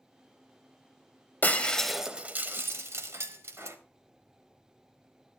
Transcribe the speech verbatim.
(no speech)